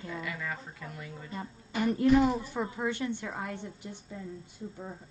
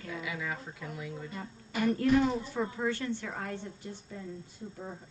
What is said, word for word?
yeah. an African language. Yeah. And you know, for Persians, their eyes have just been super